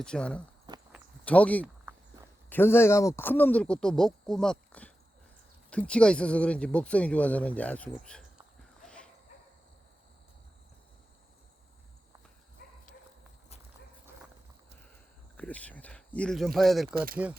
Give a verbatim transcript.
있지만은 저기 견사에 가면 큰 놈들 것도 먹고 막 등치가 있어서 그런지 먹성이 좋아서 그런지 알 수가 없어. 그렇습니다. 일을 좀 봐야 될 것 같아요.